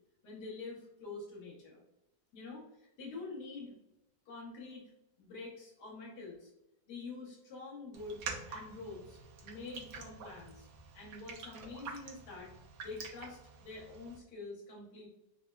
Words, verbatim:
when they live close to nature. You know, they don't need concrete, bricks, or metals. They use strong wood and ropes made from plants. And what's amazing is that they trust their own skills completely.